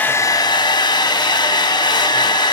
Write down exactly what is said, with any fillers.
(no speech)